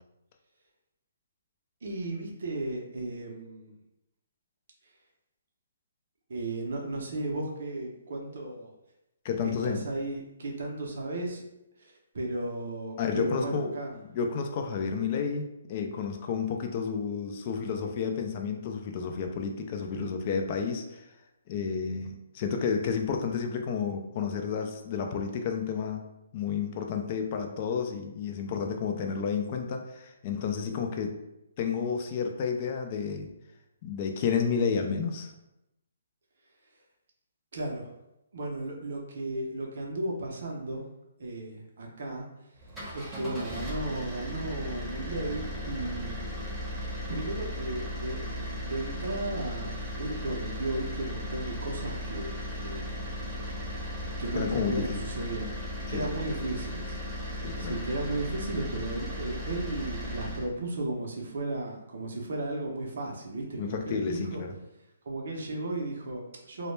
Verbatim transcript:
Y, viste, em, eh, no, no sé vos qué, cuánto ¿Qué tanto sé? estás ahí, qué tanto sabés, A ver, pero, yo pero bueno, conozco, acá. yo conozco a Javier Milei, eh, conozco un poquito su, su filosofía de pensamiento, su filosofía política, su filosofía de país. Eh, siento que, que es importante siempre como conocer las, de la política, es un tema muy importante para todos y, y es importante como tenerlo ahí en cuenta. Entonces sí como que tengo cierta idea de, de quién es Milei al menos. Claro, bueno, lo, lo que, lo que anduvo pasando eh, acá es que, bueno, ganó, ganó Milei y primero que de, de entrada él prometió, viste, un montón de cosas que, que Fueron nunca como muy nunca difícil. sucedieron. Sí, Eran muy sí, difíciles. sí, Sí, correcto. eran muy difíciles, pero eh, él las propuso como si fuera, como si fuera algo muy fácil, ¿viste? Muy Como que él factible, sí, dijo, claro. como que él llegó y dijo, yo